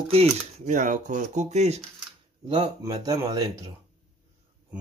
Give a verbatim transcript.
cookies, mira, con los cookies, los metemos adentro.